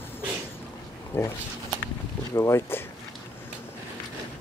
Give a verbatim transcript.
Yeah, leave a like.